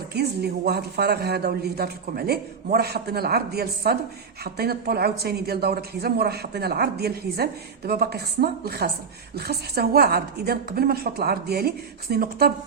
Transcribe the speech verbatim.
التركيز اللي هو هذا الفراغ هذا واللي هضرت لكم عليه. مورا حطينا العرض ديال الصدر، حطينا الطول عاوتاني ديال دوره الحزام، مورا حطينا العرض ديال الحزام. دابا باقي خصنا الخصر، الخصر حتى هو عرض. اذا قبل ما نحط العرض ديالي خصني نقطه